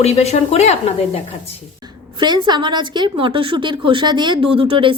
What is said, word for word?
পরিবেশন করে আপনাদের দেখাচ্ছি। ফ্রেন্ডস, আমার আজকে মটরশুঁটির খোসা দিয়ে দু দুটো রেসিপি